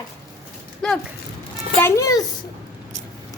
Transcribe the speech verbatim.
Look, can you